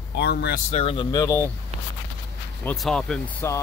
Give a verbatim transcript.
armrest there in the middle. Let's hop inside.